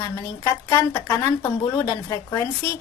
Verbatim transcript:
meningkatkan tekanan pembuluh dan frekuensi